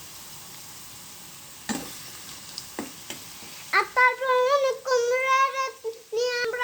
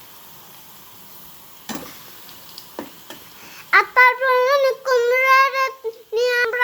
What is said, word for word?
আর তারপর কুমড়া নিয়ে আমরা